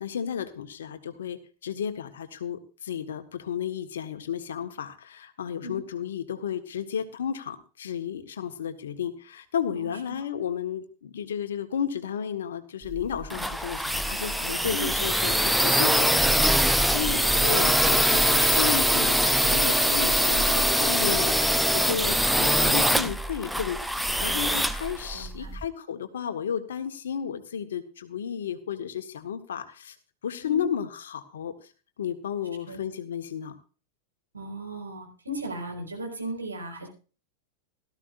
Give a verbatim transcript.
那现在的同事啊，就会直接表达出自己的不同的意见，有什么想法啊，有什么嗯，主意，都会直接当场质疑上司的决定。但我原是，来我们就这个这个公职单位呢，就是领导说啥算啥，直接纯粹就是更更一开始一开口的话，我又担心我自己的主意或者是想法不是那么好，你帮我是。分析分析呢？哦，听起来啊，你这个经历啊，还